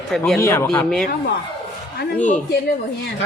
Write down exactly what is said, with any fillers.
ทะเบียนรถดีแม็กนี่เจ็ดเลยบ่เฮีย